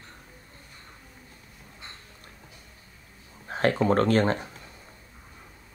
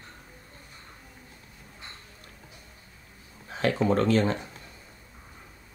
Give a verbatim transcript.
Đấy, cùng một độ nghiêng này.